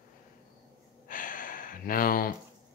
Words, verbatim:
Now,